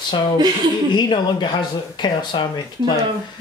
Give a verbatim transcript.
So he, he no longer has a Chaos Army to play. No.